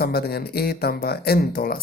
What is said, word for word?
sama dengan E tambah N tolak